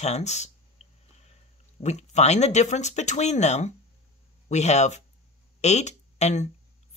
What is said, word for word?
tense. We find the difference between them. We have eight and